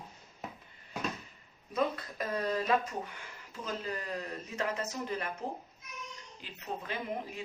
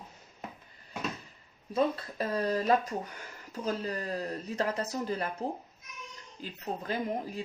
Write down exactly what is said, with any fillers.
Donc euh, la peau, pour l'hydratation de la peau, il faut vraiment